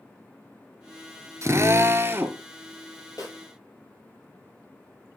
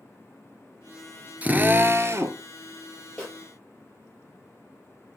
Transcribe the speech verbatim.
(no speech)